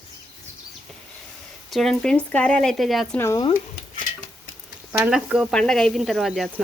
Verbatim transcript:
చూడండి ఫ్రెండ్స్, కార్యాలు అయితే చేస్తున్నాము. పండగ పండగ అయిపోయిన తర్వాత చేస్తున్నాం.